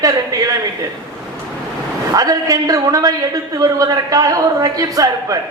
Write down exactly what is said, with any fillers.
ரெண்டு கிலோமீட்டர் அதற்கென்று உணவை எடுத்து வருவதற்காக ஒரு ரகீப்ஸா இருப்பார்.